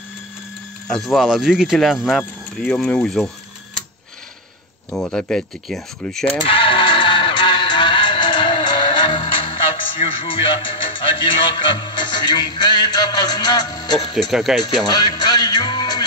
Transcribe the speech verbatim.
от вала двигателя на приемный узел. Вот, опять-таки включаем. Так сижу я одиноко с рюмкой допоздна. Ух ты, какая тема.